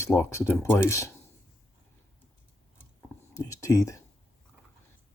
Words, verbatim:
locks it in place. These teeth